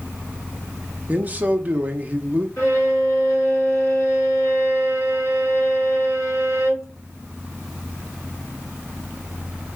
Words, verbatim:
In so doing, he looped